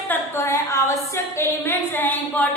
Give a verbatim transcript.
तत्व है, आवश्यक एलिमेंट्स हैं, इंपॉर्टेंट